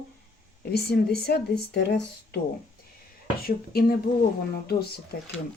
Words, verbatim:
вісімдесят десь сто, щоб і не було воно досить таким